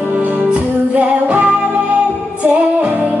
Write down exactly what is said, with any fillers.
to their wedding day.